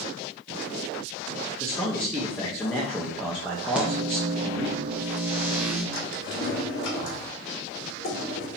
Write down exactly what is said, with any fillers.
The strongest heat effects are naturally caused by pulses.